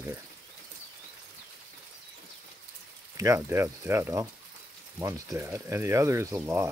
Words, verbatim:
there. Yeah, Dad's dead, huh? One's dead, and the other is alive.